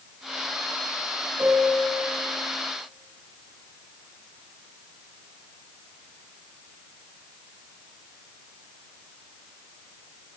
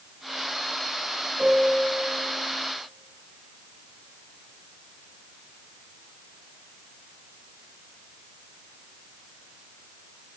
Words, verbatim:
(no speech)